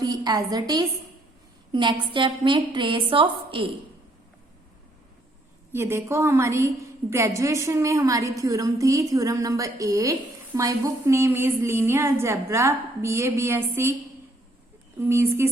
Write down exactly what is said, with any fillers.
B as it is. Next step में trace of ए। ये देखो हमारी ग्रेजुएशन में हमारी थ्योरम थी, theorem number eight. My book name is linear algebra B A B S C means की